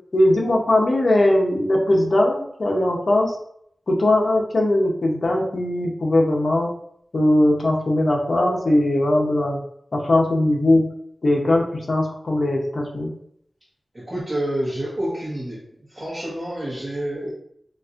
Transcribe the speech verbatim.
Et dis-moi, parmi les, les présidents qui avaient en France, pour toi, quel est le président qui pouvait vraiment euh, transformer la France et rendre la, la France au niveau des grandes puissances comme les États-Unis? Écoute, euh, j'ai aucune idée. Franchement, j'ai